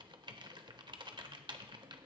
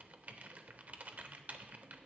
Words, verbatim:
(no speech)